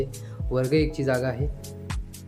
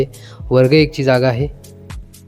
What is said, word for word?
वर्ग एकची जागा आहे.